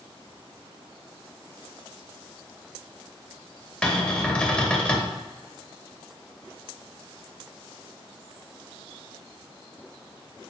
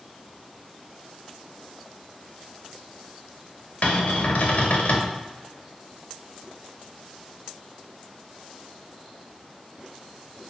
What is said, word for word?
(no speech)